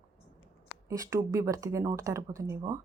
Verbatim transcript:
ಎಷ್ಟು ಉಬ್ಬಿ ಬರ್ತಿದೆ ನೋಡ್ತಾ ಇರ್ಬೋದು ನೀವು.